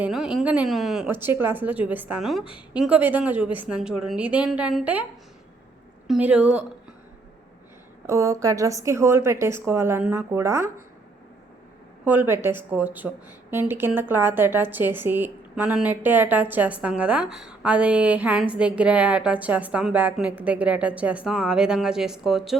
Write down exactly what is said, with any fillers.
నేను ఇంకా నేను వచ్చే క్లాస్లో చూపిస్తాను. ఇంకో విధంగా చూపిస్తున్నాను చూడండి. ఇదేంటంటే మీరు ఒక డ్రెస్కి హోల్ పెట్టేసుకోవాలన్నా కూడా హోల్ పెట్టేసుకోవచ్చు. ఇంటి కింద క్లాత్ అటాచ్ చేసి మనం నెట్టే అటాచ్ చేస్తాం కదా, అదే హ్యాండ్స్ దగ్గర అటాచ్ చేస్తాం, బ్యాక్ నెక్ దగ్గర అటాచ్ చేస్తాం, ఆ విధంగా చేసుకోవచ్చు.